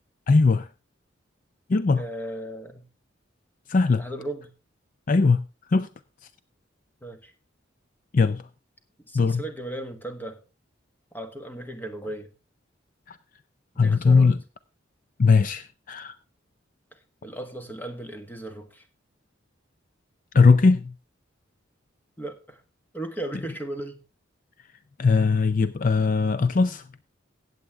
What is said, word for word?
ايوه، يلا. آه... سهلة. الاتحاد الأوروبي. ايوه شفت. ماشي. يلا. دور. السلسلة الجبلية الممتدة على طول أمريكا الجنوبية. دي على اختيارات: طول. ماشي. الأطلس، القلب، الانديز، الروكي. الروكي. لا، روكي أمريكا الشمالية. آه يبقى أطلس.